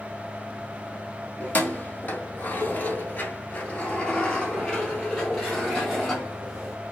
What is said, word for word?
(no speech)